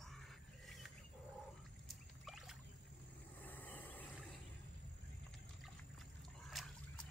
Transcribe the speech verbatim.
(no speech)